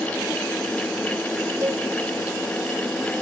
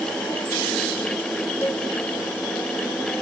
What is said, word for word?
(no speech)